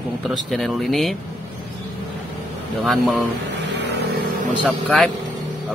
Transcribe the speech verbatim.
dukung terus channel ini dengan men-subscribe